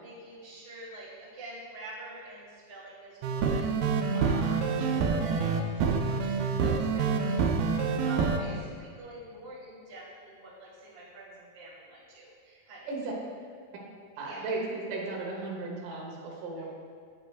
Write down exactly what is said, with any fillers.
making sure, like, again, grammar and spelling is good. Um, basically going more in depth than what, like, say, my friends and family might do, kind of Exact thing. uh, Yeah. they've 'cause they've done it a hundred times before.